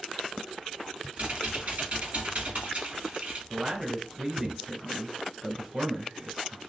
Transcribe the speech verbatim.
The latter is pleasing certainly, but the former is tough.